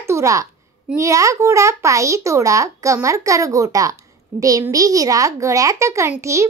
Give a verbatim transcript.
तुरा, निळा घोडा पायी तोडा, कमर कर गोटा, डेंबी हिरा गळ्यात कंठी,